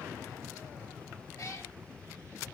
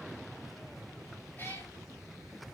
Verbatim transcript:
(no speech)